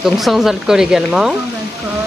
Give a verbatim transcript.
Donc sans alcool également. Sans alcool.